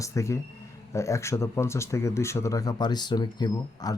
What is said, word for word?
থেকে একশত পঞ্চাশ থেকে দুইশত টাকা পারিশ্রমিক নেব। আর